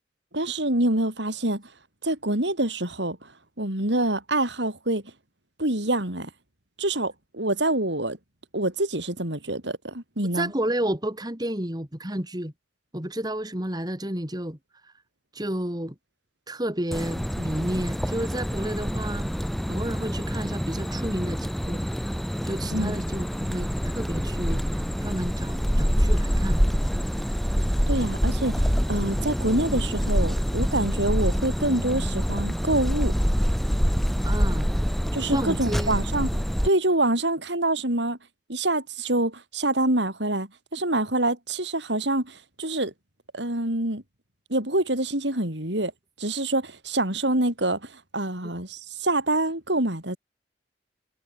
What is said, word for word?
但是你有没有发现，在国内的时候，我们的爱好会不一样哎，至少我在我我自己是这么觉得的，你呢？在国内我不看电影，我不看剧，我不知道为什么来到这里就就特别迷恋。就是在国内的话，偶尔会去看一下比较出名的几部，就其他的就不会特别去专门找找剧来看。对呀，而且呃，在国内的时候，我感觉我会更多喜欢购物，啊，就是各种逛街。网上，对，就网上看到什么，一下子就下单买回来。但是买回来其实好像就是，嗯，也不会觉得心情很愉悦，只是说享受那个呃下单购买的。